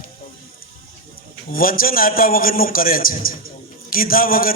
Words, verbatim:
વચન આપ્યા વગરનું કરે છે, કીધા વગર